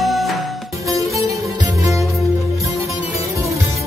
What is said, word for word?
(no speech)